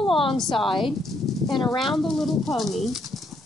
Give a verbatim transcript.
alongside and around the little pony.